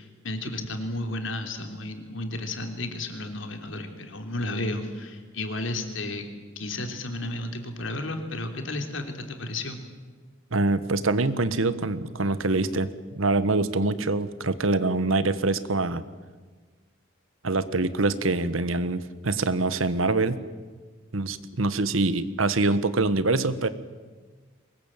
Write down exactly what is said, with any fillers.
Me han dicho que está muy buena, está muy, muy interesante y que son los nuevos Vengadores, pero aún no la veo. Igual este, quizás esta semana me dé un tiempo para verlo, pero ¿qué tal está? ¿Qué tal te pareció? Eh, pues también coincido con, con lo que leíste. La verdad me gustó mucho. Creo que le da un aire fresco a, a las películas que venían estrenándose en Marvel. No, s- no sé si ha seguido un poco el universo, pero